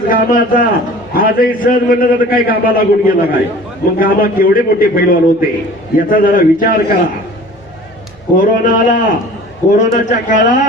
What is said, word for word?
कामाचा आजही सहज म्हणलं जातं काय कामा लागून गेला काय, मग कामा केवढे मोठे पैलवान होते याचा जरा विचार करा. कोरोना आला, कोरोनाच्या काळात